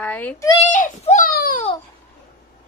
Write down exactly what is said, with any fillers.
Five. Three, four.